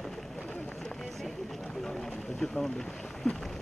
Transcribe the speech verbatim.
Thank you.